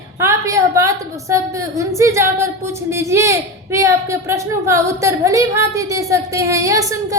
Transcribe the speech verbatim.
आप यह बात सब उनसे जाकर पूछ लीजिए, वे आपके प्रश्नों का उत्तर भली भांति दे सकते हैं। यह सुनकर